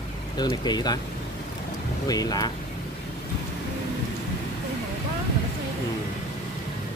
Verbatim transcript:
Đường này kỳ ta, quý vị lạ.